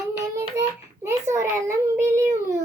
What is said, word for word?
Annemize ne soralım biliyor muyuz?